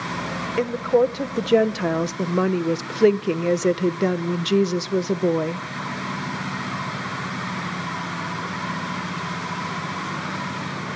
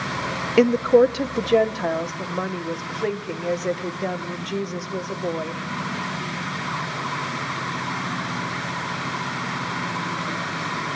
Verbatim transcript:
In the court of the Gentiles, the money was clinking as it had done when Jesus was a boy.